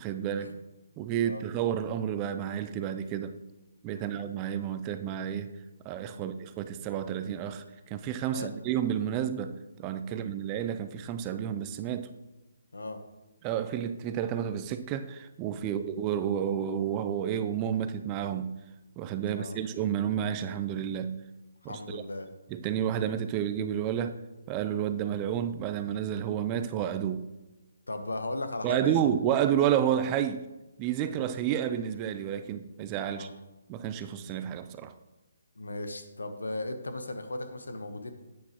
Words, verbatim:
خد بالك. وجيت تطور الامر بقى مع عيلتي بعد كده. بقيت انا اقعد مع ايه، ما قلت لك مع ايه، آه، اخوه من اخواتي السبعة وثلاثين اخ. كان في خمسه قبليهم بالمناسبه، لو هنتكلم عن العيله كان في خمسه قبليهم بس ماتوا. اه، في اللي في ثلاثه ماتوا في السكه، وفي و- و- و- وايه وامهم ماتت معاهم. واخد بالك، بس هي مش ام، انا امي عايشه الحمد لله. وصل الحمد لك. لله. التاني واحده ماتت وهي بتجيب الولا، فقالوا الواد ده ملعون، بعد ما نزل هو مات فوقدوه. طب هقول لك على حاجه. وأدوه وأدوا الولا وهو حي. دي ذكرى سيئة بالنسبة لي، ولكن ما يزعلش. ما كانش يخصني في حاجة بصراحة. ماشي. طب آه، انت مثلا اخواتك مثلا اللي موجودين؟